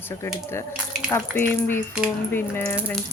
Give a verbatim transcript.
ഒക്കെ എടുത്ത് കപ്പയും ബീഫും പിന്നെ ഫ്രഞ്ച്